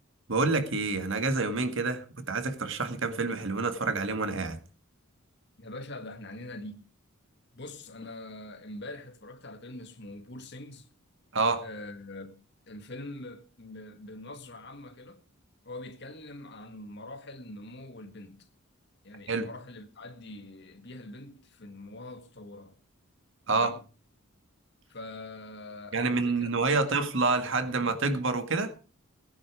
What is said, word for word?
بقول لك ايه، انا اجازه يومين كده، كنت عايزك ترشح لي كام فيلم حلوين اتفرج عليهم وانا قاعد. يا باشا ده احنا عنينا ليك. بص انا امبارح اتفرجت على فيلم اسمه بور سينجز. اه. آه الفيلم ب- بنظرة عامة كده هو بيتكلم عن مراحل نمو البنت، يعني حلو. المراحل اللي بتعدي بيها البنت في نموها وتطورها. اه. تمام. يعني من فالفكرة وهي كلها طفله لحد ما تكبر وكده.